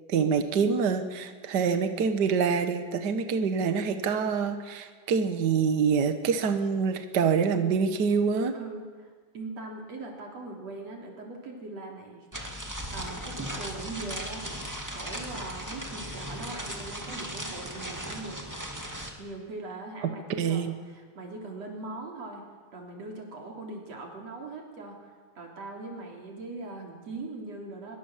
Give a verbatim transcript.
Thì mày kiếm ờ, thuê mấy cái villa đi, tao thấy mấy cái villa nó hay có cái gì ờ, cái sân trời để làm bê bê kiu á. Ừ, yên tâm, ý là tao có người quen á, để tao book cái villa này. À, có chị cô cũng về á, để là biết gì sợ nó ăn có gì cái phụ mà cũng được. Nhiều khi là hả mày chỉ cần mày chỉ cần lên món thôi, rồi mày đưa cho cổ, cổ đi chợ, cổ nấu hết cho, rồi tao với mày với uh, Chiến Như rồi đó